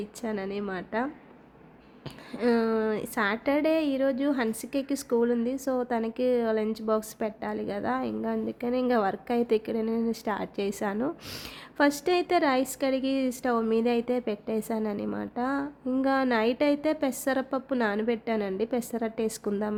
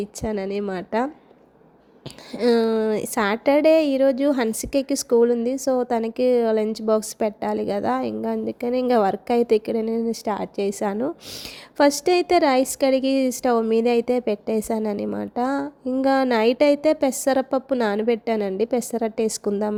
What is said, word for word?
ఇచ్చాననే మాట. సాటర్డే ఈరోజు హన్సికకి స్కూల్ ఉంది, సో తనకి లంచ్ బాక్స్ పెట్టాలి కదా, ఇంకా అందుకని ఇంకా వర్క్ అయితే ఇక్కడ నేను స్టార్ట్ చేశాను. ఫస్ట్ అయితే రైస్ కడిగి స్టవ్ మీద అయితే పెట్టేశాను అనమాట. ఇంకా నైట్ అయితే పెసరపప్పు నానబెట్టానండి, పెసరట్టు వేసుకుందాం